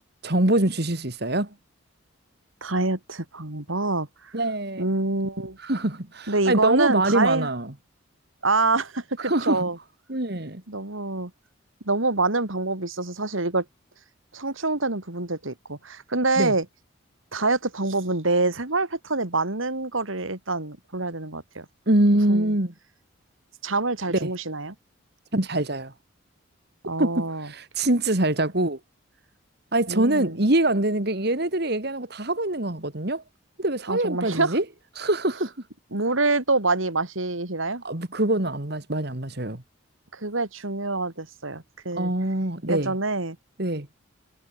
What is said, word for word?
정보 좀 주실 수 있어요? 다이어트 방법. 네. 음, 근데 아니, 너무 이거는 말이 다이, 많아요. 아, 그쵸. 네. 너무, 너무 많은 방법이 있어서 사실 이걸 상충되는 부분들도 있고. 네. 근데 다이어트 방법은 내 생활 패턴에 맞는 거를 일단 골라야 되는 것 같아요. 우선 음, 잠을 잘 네. 주무시나요? 잠 잘 자요. 어, 진짜 잘 자고. 아니, 저는 음, 이해가 안 되는 게 얘네들이 얘기하는 거 다 하고 있는 거 같거든요? 근데 왜 아, 살이 안 정말요? 빠지지? 물도 많이 마시시나요? 아, 뭐 그거는 안 마시, 많이 안 마셔요. 그게 중요하겠어요. 그, 어, 네. 예전에 네.